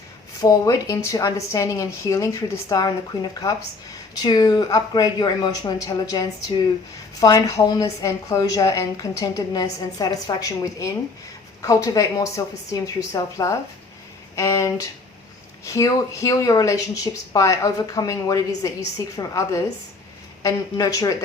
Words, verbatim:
forward into understanding and healing through the Star and the Queen of Cups, to upgrade your emotional intelligence, to find wholeness and closure and contentedness and satisfaction within, cultivate more self-esteem through self-love, and heal heal your relationships by overcoming what it is that you seek from others and nurture it